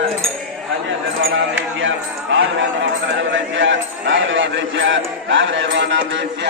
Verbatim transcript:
Naam